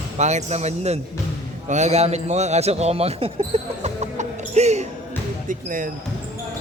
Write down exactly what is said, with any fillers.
Pangit naman nun. Mga gamit mo nga, kaso komang. Tik na yun.